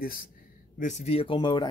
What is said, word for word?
this this vehicle mode.